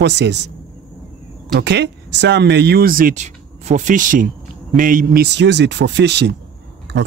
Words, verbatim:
purposes. Okay, some may use it for fishing, may misuse it for fishing.